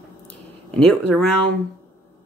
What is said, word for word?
And it was around